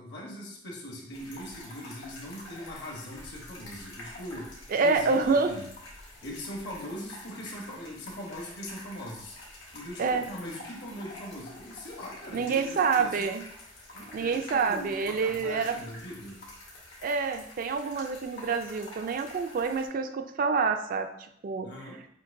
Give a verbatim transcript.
Várias dessas pessoas que têm milhões de seguidores, eles não têm uma razão de ser famosos. Tipo, é, uhum. eles são famosos porque são, eles são famosos porque são famosos. Então, tipo, é. mas o que tornou ele famoso? Sei lá, cara. Ninguém sabe. Ninguém sabe. Ele era... É, tem algumas aqui no Brasil que eu nem acompanho, mas que eu escuto falar, sabe? Tipo, uhum.